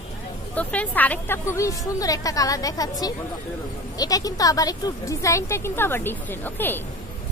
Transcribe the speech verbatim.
তো फ्रेंड्स আরেকটা খুবই সুন্দর একটা কালার দেখাচ্ছি, এটা কিন্তু আবার একটু ডিজাইনটা কিন্তু আবার ডিফারেন্ট। ওকে,